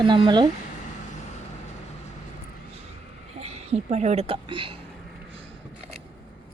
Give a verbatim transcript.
നമ്മൾ ഈ പഴം എടുക്കാം.